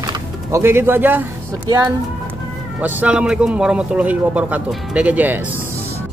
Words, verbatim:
Oke, gitu aja. Sekian. Wassalamualaikum warahmatullahi wabarakatuh. D G J S.